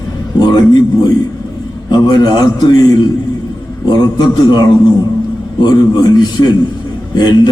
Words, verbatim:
ഉറങ്ങിപ്പോയി. അവ രാത്രിയിൽ ഉറക്കത്ത് കാണുന്നു ഒരു മനുഷ്യൻ എൻ്റെ